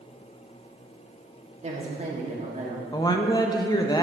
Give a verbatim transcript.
There was plenty in the letter. Oh, I'm glad to hear that.